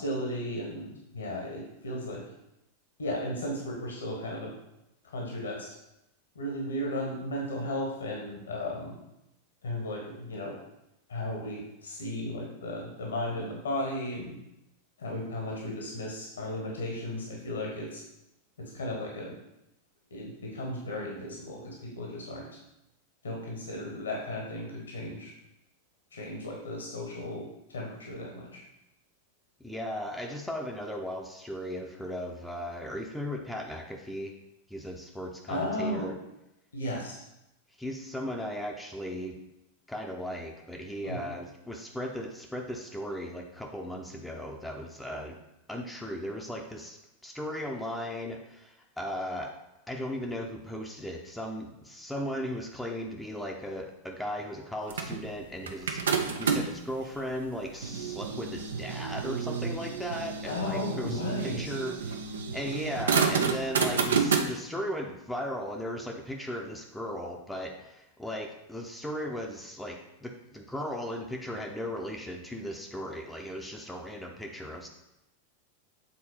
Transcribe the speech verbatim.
facility and yeah, it feels like yeah, and since we're we're still kind of a country that's really weird on mental health and um and like, you know, how we see like the the mind and the body and how we how much we dismiss our limitations. I feel like it's it's kind of like a it becomes very invisible because people just aren't don't consider that that kind of thing could change change like the social temperature that much. Yeah, I just thought of another wild story I've heard of. Uh, are you familiar with Pat McAfee? He's a sports commentator. Oh, yes. He's someone I actually kind of like, but he uh, Mm. was spread the spread this story like a couple months ago that was uh, untrue. There was like this story online. Uh, I don't even know who posted it. Some someone who was claiming to be like a, a guy who was a college student, and his he said his girlfriend like slept with his dad or something like that, and like Oh, posted a what? picture. And yeah, and then like this, the story went viral, and there was like a picture of this girl, but like the story was like the the girl in the picture had no relation to this story. Like it was just a random picture of